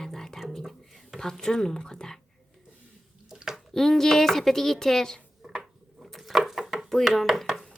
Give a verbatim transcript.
zaten benim. Patronum o kadar. İnci sepeti getir. Buyurun.